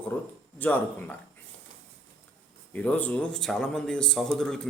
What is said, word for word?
ఒకరు జారుకున్నారు. ఈరోజు చాలామంది సహోదరులకి